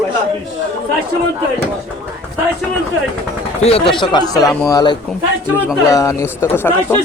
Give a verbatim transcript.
প্রিয় দর্শক আসসালামু আলাইকুম, বাংলা নিউজ থেকে স্বাগত।